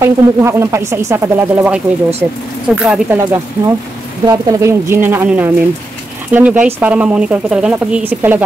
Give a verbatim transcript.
pa yung kumukuha ko ng pa isa-isa, padala-dalawa kay Kuya Joseph. So, grabe talaga, no? Grabe talaga yung gin na naano namin. Alam nyo guys, para ma-monitor ko talaga, napag-iisip talaga